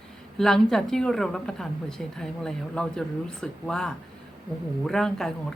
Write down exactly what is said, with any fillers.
หลังจากที่เรารับประทานหัวไชเท้าแล้วเราจะรู้สึกว่าโอ้โหร่างกายของ